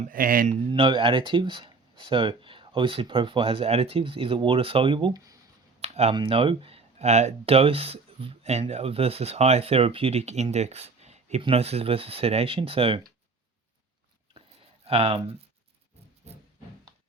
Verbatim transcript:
and no additives. So obviously propofol has additives. Is it water soluble? Um, no. Uh, dose and versus high therapeutic index, hypnosis versus sedation. So um,